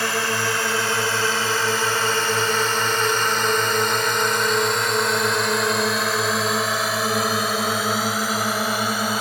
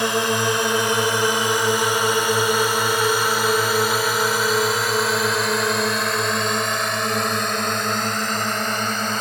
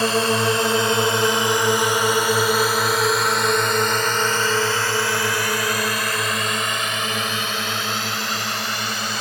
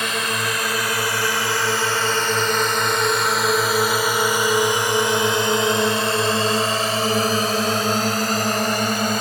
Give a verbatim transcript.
(no speech)